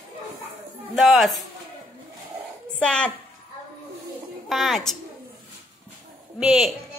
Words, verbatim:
દસ, સાત, પાંચ, બે